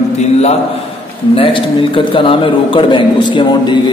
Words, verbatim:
तीन लाख। नेक्स्ट मिल्कियत का नाम है रोकड़ बैंक, उसकी अमाउंट दी गई